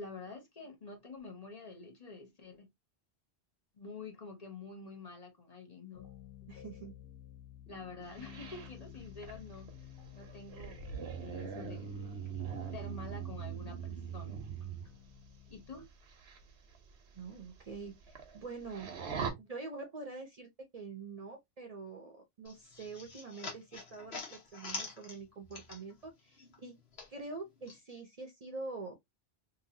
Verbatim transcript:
La verdad es que no tengo memoria del hecho de ser muy, como que muy, muy mala con alguien, ¿no? La verdad, siendo sincera, no, no tengo eso de ser mala con alguna persona. ¿Y tú? No, ok. Bueno, yo igual podría decirte que no, pero no sé, últimamente sí he estado reflexionando sobre mi comportamiento y creo que sí, sí he sido